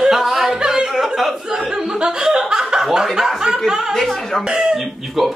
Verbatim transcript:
Why? That's a good. This is. Um, you, you've got.